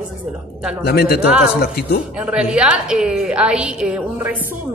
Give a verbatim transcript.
del hospital. ¿Lamenta en todo caso la actitud? En realidad eh, hay eh, un resumen